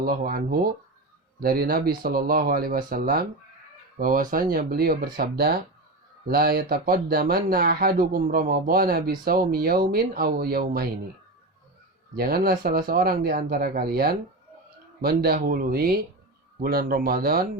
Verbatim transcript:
anhu dari Nabi Shallallahu Alaihi Wasallam bahwasanya beliau bersabda, la yataqaddamanna ahadukum ramadhana bisawmi yaumin aw yaumaini. Janganlah salah seorang di antara kalian mendahului bulan Ramadan